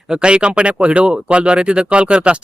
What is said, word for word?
काही कंपन्या व्हिडिओ कॉलद्वारे तिथं कॉल करत असतात.